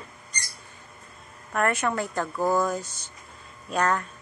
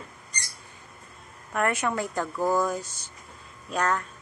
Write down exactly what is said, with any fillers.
Para siyang may tagos. Yeah.